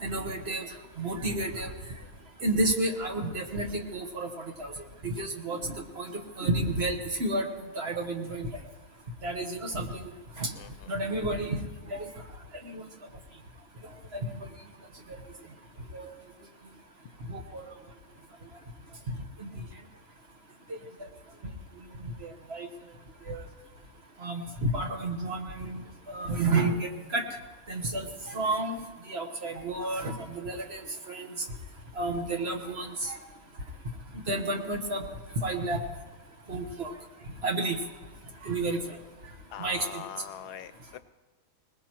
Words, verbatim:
innovative, motivative. In this way, I would definitely go for a forty thousand, because what's the point of earning well if you are too tired of enjoying life? That is, you know, something not everybody, that is not everyone's cup of tea. You know, everybody consider this thing. You know, go for a one twenty-five lakh. In the end, they just have to their life and their um, part of enjoyment. Uh, they get cut themselves from the outside world, from the relatives, friends, um, their loved ones. Then one point five lakh won't work, I believe, to be very frank. My experience. Uh,